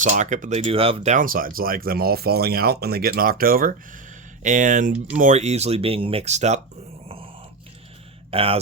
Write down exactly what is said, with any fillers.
socket, but they do have downsides, like them all falling out when they get knocked over and more easily being mixed up as